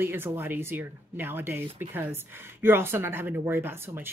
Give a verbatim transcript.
is a lot easier nowadays because you're also not having to worry about so much